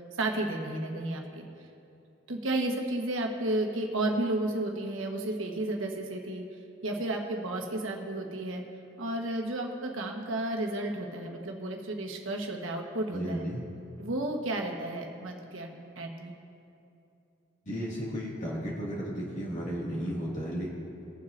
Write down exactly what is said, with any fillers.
साथ ही थे कहीं न कहीं आपके। तो क्या ये सब चीज़ें आप के और भी लोगों से होती हैं या वो सिर्फ़ एक ही सदस्य से थी या फिर आपके बॉस के साथ भी होती है? और जो आपका काम का रिज़ल्ट होता है मतलब बोले तो जो निष्कर्ष होता है, आउटपुट हाँ जी, होता हाँ है, जी। वो क्या रहता है मंथ के एंड एंड में? जी, ऐसे कोई टारगेट वगैरह तो देखिए हमारे नहीं होता है, लेकिन